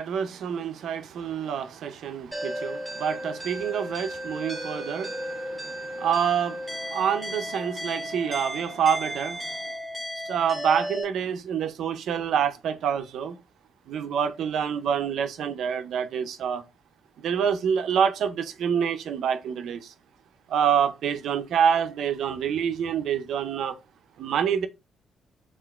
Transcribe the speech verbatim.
That was some insightful uh, session with you. But uh, speaking of which, moving further, uh, on the sense like, see, uh, we are far better. So, uh, back in the days, in the social aspect also, we've got to learn one lesson there. That is, uh, there was l- lots of discrimination back in the days, uh, based on caste, based on religion, based on uh, money.